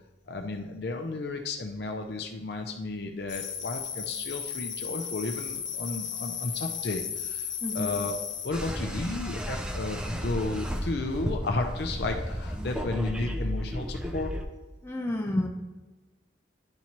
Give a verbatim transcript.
I mean, their lyrics and melodies reminds me that life can still feel joyful even on on, on tough day. Mhm. Uh, what about you? Do you have a go-to artist like that when you need emotional support? Hmm.